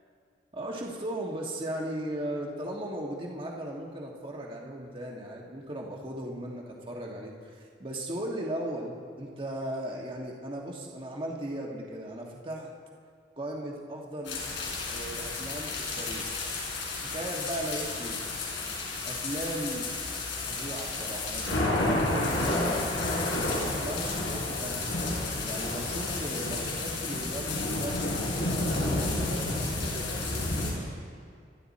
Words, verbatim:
اه شفتهم، بس يعني آه، طالما موجودين معاك انا ممكن اتفرج عليهم تاني عادي، ممكن ابقى اخدهم منك اتفرج عليهم. بس قول لي الاول انت، يعني انا بص انا عملت ايه قبل كده، انا فتحت قائمة افضل آه، افلام في التاريخ. تخيل بقى لقيت ايه؟ افلام فظيعة بصراحة. انا شفت يعني بشوف برشحات للرياض كلها.